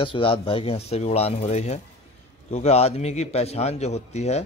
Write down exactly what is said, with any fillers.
सुजात भाई के हंस से भी उड़ान हो रही है, क्योंकि आदमी की पहचान जो होती है